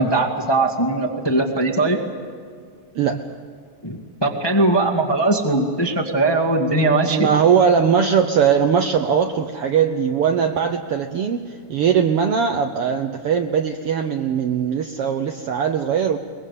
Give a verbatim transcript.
انت قعدت سبع سنين لفيت اللفه دي طيب؟ لا. طب حلو بقى، ما خلاص وبتشرب سجاير اهو الدنيا ما ماشيه. هو لما اشرب س... لما اشرب او ادخل في الحاجات دي وانا بعد ال ثلاثين، غير اما انا ابقى انت فاهم بادئ فيها من من لسه او لسه عيل صغير.